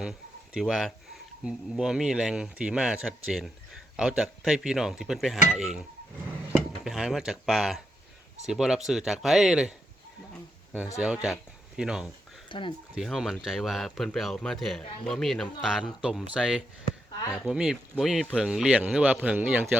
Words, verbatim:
ที่ว่าบ่มีแรงที่มาชัดเจนเอาจากไทยพี่น้องที่เพิ่นไปหาเองไปหามาจากป่าสิบ่รับซื้อจากไผเลยเออสิเอาจากพี่น้องที่เฮามั่นใจว่าเพิ่นไปเอามาแท้บ่มีน้ำตาลต้มใส่บ่มีบ่มีเผิงเลี้ยงหรือว่าเผิงอีหยังจะ